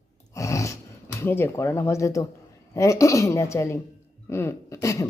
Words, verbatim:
এই যে করোনা ভাজলে তো ন্যাচারালি